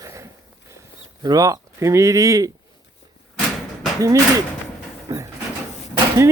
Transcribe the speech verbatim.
일로와. 비밀이 비밀이